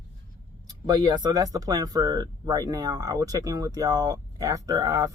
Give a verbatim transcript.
But yeah, so that's the plan for right now. I will check in with y'all after I've